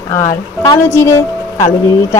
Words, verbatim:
আর কালো জিরে, কালো জিরেটা